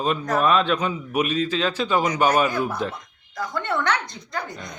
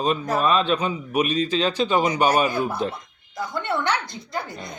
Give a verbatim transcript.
তখন মা যখন বলি দিতে যাচ্ছে তখন বাবার রূপ দেখে, তখনই ওনার জিভটা বেরিয়ে